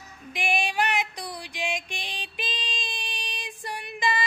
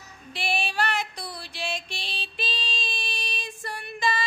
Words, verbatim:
देवा तुझे किती